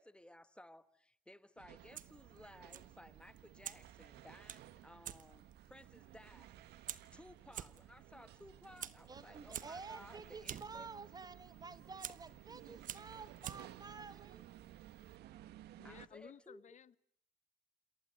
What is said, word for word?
Yesterday I saw they was like, guess who's alive? It was like Michael Jackson, Diamond, um, Princess died, Tupac. When I saw Tupac, I was like, oh my God. Oh, Biggie Smalls, honey. My daughter's like, Biggie Smalls, Bob Marley. I'm Luther Van.